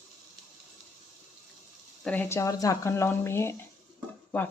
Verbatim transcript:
तर ह्याच्यावर झाकण लावून मी हे